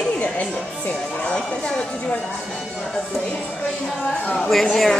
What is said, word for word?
We need to end it soon. I like this. Did you want a break? Where's there?